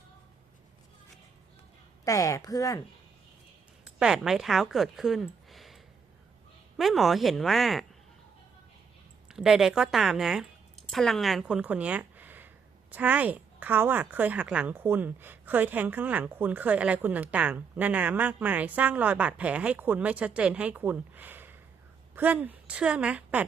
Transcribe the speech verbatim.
แต่เพื่อนแปดไม้เท้าเกิดขึ้นแม่หมอเห็นว่าใดๆก็ตามนะพลังงานคนคนนี้ใช่เขาอะเคยหักหลังคุณเคยแทงข้างหลังคุณเคยอะไรคุณต่างๆนานามากมายสร้างรอยบาดแผลให้คุณไม่ชัดเจนให้คุณเพื่อนเชื่อไหมแปด